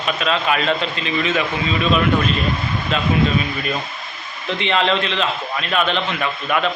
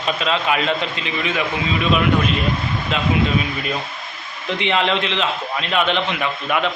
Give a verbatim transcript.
खतरा काढला तर तिला व्हिडिओ दाखवू, मी व्हिडिओ काढून ठेवलेली आहे, दाखवून ठेवीन व्हिडिओ. तर ती आल्यावर तिला दाखव आणि दादाला पण दाखवतो. दादा